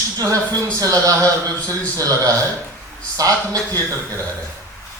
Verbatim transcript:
जो है फिल्म से लगा है और वेब सीरीज से लगा है, साथ में थिएटर के रह रहे हैं।